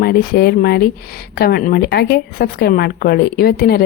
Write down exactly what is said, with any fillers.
ಮಾಡಿ, ಶೇರ್ ಮಾಡಿ, ಕಮೆಂಟ್ ಮಾಡಿ, ಹಾಗೆ ಸಬ್ಸ್ಕ್ರೈಬ್ ಮಾಡ್ಕೊಳ್ಳಿ. ಇವತ್ತಿನ